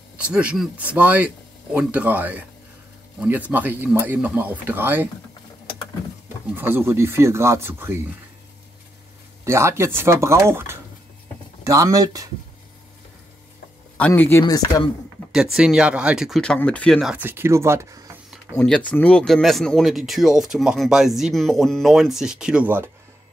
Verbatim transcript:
zwischen zwei und drei. Und jetzt mache ich ihn mal eben noch mal auf drei und versuche die vier Grad zu kriegen. Der hat jetzt verbraucht, damit angegeben ist der, der zehn Jahre alte Kühlschrank mit vierundachtzig Kilowatt und jetzt nur gemessen, ohne die Tür aufzumachen, bei siebenundneunzig Kilowatt.